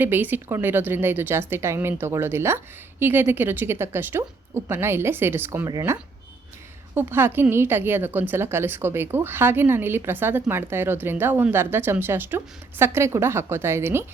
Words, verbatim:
ಬೇಯಿಸಿಟ್ಕೊಂಡಿರೋದ್ರಿಂದ ಇದು ಜಾಸ್ತಿ ಟೈಮ್ ಏನು ತೊಗೊಳ್ಳೋದಿಲ್ಲ. ಈಗ ಇದಕ್ಕೆ ರುಚಿಗೆ ತಕ್ಕಷ್ಟು ಉಪ್ಪನ್ನು ಇಲ್ಲೇ ಸೇರಿಸ್ಕೊಂಬಿಡೋಣ. ಉಪ್ಪು ಹಾಕಿ ನೀಟಾಗಿ ಅದಕ್ಕೊಂದ್ಸಲ ಕಲಿಸ್ಕೋಬೇಕು. ಹಾಗೆ ನಾನಿಲ್ಲಿ ಪ್ರಸಾದಕ್ಕೆ ಮಾಡ್ತಾ ಇರೋದ್ರಿಂದ ಒಂದು ಅರ್ಧ ಚಮಚ ಅಷ್ಟು ಸಕ್ಕರೆ ಕೂಡ ಹಾಕ್ಕೋತಾ ಇದ್ದೀನಿ.